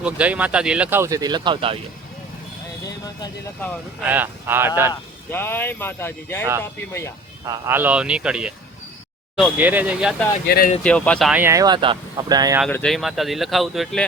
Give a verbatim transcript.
જય માતાજી લખાવું છે તે લખાવતા આવીએ. જય માતાજી લખાવાનું. હા હા ડન. જય માતાજી, જય તાપી મૈયા. હા હાલો નીકળીએ. તો ગેરેજે ગયા હતા, ગેરેજ થી પાછા અહીંયા આવ્યા હતા આપણે. અહીંયા આગળ જય માતાજી લખાવું હતું એટલે